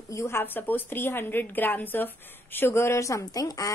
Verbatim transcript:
you have suppose three hundred grams of sugar or something, and